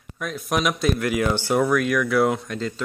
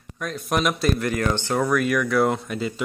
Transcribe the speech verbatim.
Alright, fun update video. So over a year ago, I did